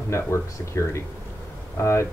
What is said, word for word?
network security. Uh,